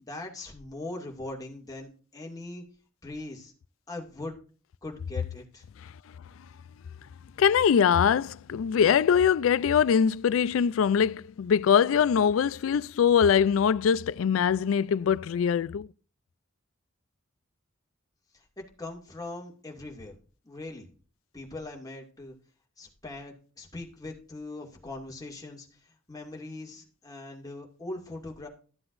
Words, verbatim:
That's more rewarding than any praise I would could get it. Can I ask, where do you get your inspiration from? Like, because your novels feel so alive, not just imaginative but real too. It come from everywhere, really. People I met, uh, spa- speak with, uh, of conversations, memories, and uh, old photographs.